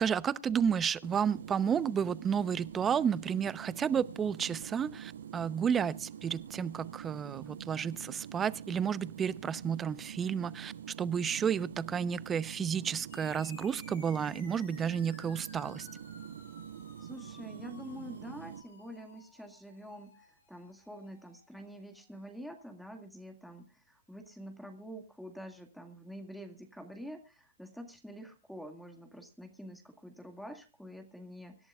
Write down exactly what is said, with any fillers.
Скажи, а как ты думаешь, вам помог бы вот новый ритуал, например, хотя бы полчаса, а, гулять перед тем, как, э, вот ложиться спать или, может быть, перед просмотром фильма, чтобы еще и вот такая некая физическая разгрузка была и, может быть, даже некая усталость? Слушай, я думаю, да, тем более мы сейчас живем там в условной там стране вечного лета, да, где там выйти на прогулку даже там в ноябре, в декабре достаточно легко. Можно просто накинуть какую-то рубашку, и это не